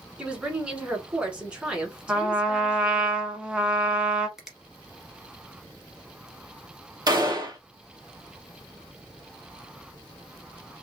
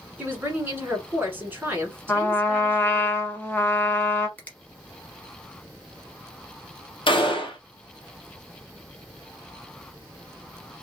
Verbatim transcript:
She was bringing into her ports in triumph ten Spanish...